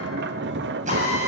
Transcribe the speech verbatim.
(no speech)